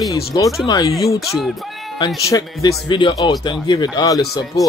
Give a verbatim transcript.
please go to my YouTube and check this video out and give it all the support.